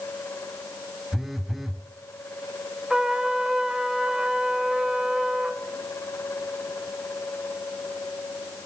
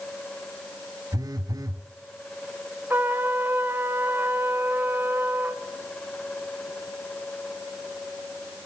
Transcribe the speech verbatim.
(no speech)